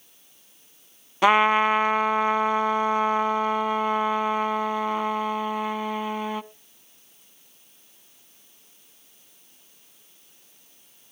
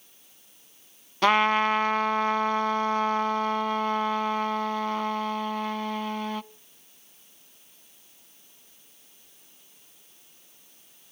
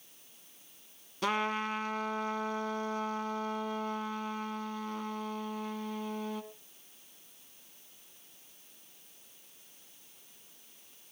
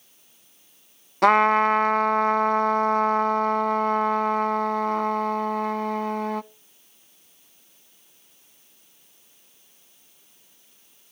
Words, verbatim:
(no speech)